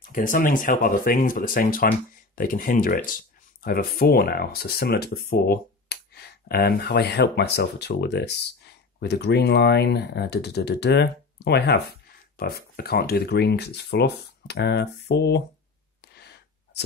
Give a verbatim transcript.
Okay, some things help other things, but at the same time, they can hinder it. I have a four now, so similar to before. Um, have I helped myself at all with this? With a green line, uh, da, da, da, da, da. Oh, I have, but I've, I can't do the green because it's full off. Uh, four.